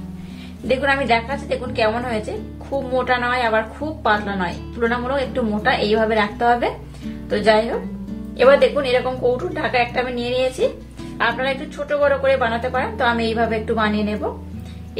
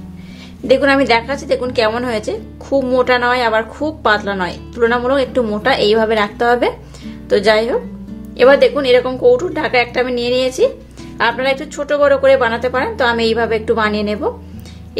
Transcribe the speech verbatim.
দেখুন আমি দেখাচ্ছি, দেখুন কেমন হয়েছে। খুব মোটা নয় আবার খুব পাতলা নয়, তুলনামূলক একটু মোটা, এইভাবে রাখতে হবে। তো যাই হোক, এবার দেখুন এরকম কৌটোর ঢাকা একটা আমি নিয়ে নিয়েছি। আপনারা একটু ছোট বড় করে বানাতে পারেন, তো আমি এইভাবে একটু বানিয়ে নেব।